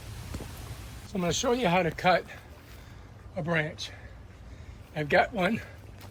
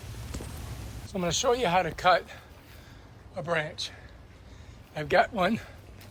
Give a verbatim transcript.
So I'm going to show you how to cut a branch. I've got one